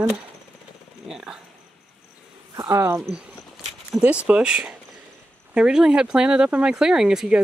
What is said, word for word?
Yeah. Um, this bush I originally had planted up in my clearing, if you guys